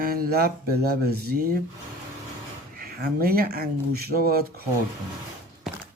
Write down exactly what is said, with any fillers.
لب به لب زیپ همه انگشتا باید کار کنه.